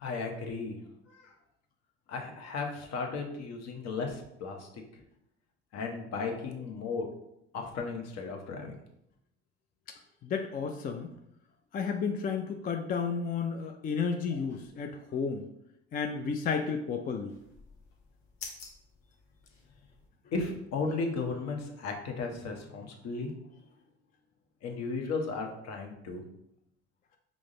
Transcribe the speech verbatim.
I agree. I have started using less plastic and biking more often instead of driving. That awesome. I have been trying to cut down on uh, energy use at home and recycle properly. If only governments acted as responsibly, individuals are trying to.